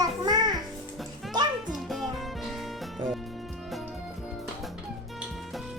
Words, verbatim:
รักมากแก้มสีแดง